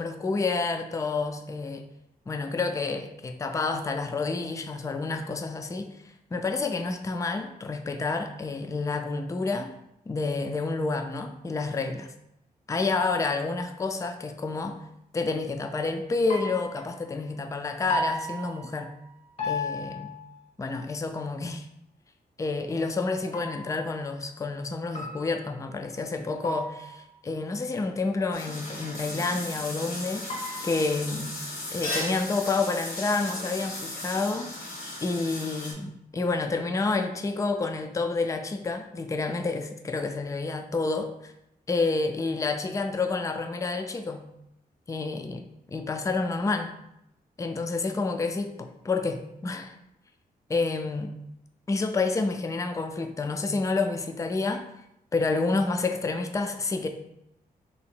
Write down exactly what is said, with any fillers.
Los cubiertos, eh, bueno, creo que, que tapado hasta las rodillas o algunas cosas así. Me parece que no está mal respetar eh, la cultura de, de un lugar, ¿no? Y las reglas. Hay ahora algunas cosas que es como te tenés que tapar el pelo, capaz te tenés que tapar la cara, siendo mujer. Eh, bueno, eso como que... Eh, y los hombres sí pueden entrar con los, con los hombros descubiertos. Me apareció hace poco, eh, no sé si era un templo en, en Tailandia o dónde, que eh, tenían todo pago para entrar, no se habían fijado. Y, y bueno, terminó el chico con el top de la chica, literalmente creo que se le veía todo. Eh, y la chica entró con la remera del chico. Y, y pasaron normal. Entonces es como que decís, ¿por qué? eh, esos países me generan conflicto. No sé si no los visitaría, pero algunos más extremistas sí que